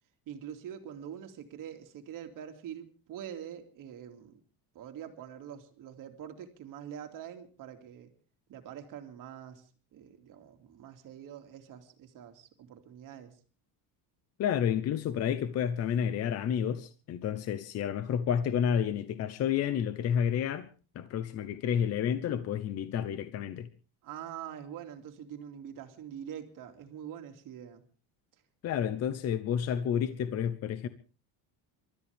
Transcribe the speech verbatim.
Inclusive cuando uno se cree, se crea el perfil, puede, eh, podría poner los, los deportes que más le atraen para que le aparezcan más, eh, digamos, más seguidos esas, esas oportunidades. Claro, incluso por ahí que puedas también agregar amigos. Entonces, si a lo mejor jugaste con alguien y te cayó bien y lo querés agregar, la próxima que crees el evento lo podés invitar directamente. Ah, es bueno, entonces tiene una invitación directa. Es muy buena esa idea. Claro, entonces vos ya cubriste, por, ej- por ejemplo.